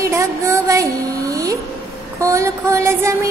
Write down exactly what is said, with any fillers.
ढग गई, खोल खोल जमीन